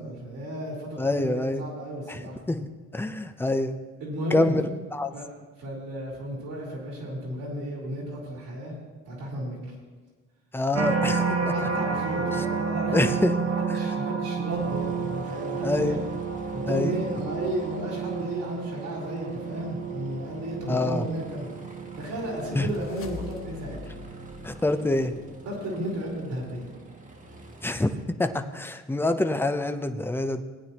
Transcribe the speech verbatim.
فهي الفترة دي ايوه كانت ايوه. صعبة أوي الصراحة. ايوه. المهم كمل اللي ف... حصل. فال... فقمت واقف يا باشا، قمت مغني ايه أغنية قطر الحياة بتاعت أحمد مكي. اه. وقعدت على خير فاهم، انا عرفت ان هو محدش محدش يضربه يعني، انت فاهم الحوار. ايوه وبعدين ايوه. ايه انا ايه مبقاش حد ايه عنده شجاعه زي انت فاهم، قال لي ايه طب ما تعمل اه. اغنيه كامله. تخيل اسئله الاغاني واخترت ايه ساعتها؟ اخترت ايه؟ اخترت اغنيه العلبه الذهبيه. من قطر الحياة العلبة الذهبية ده